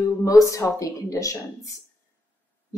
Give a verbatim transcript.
most healthy conditions.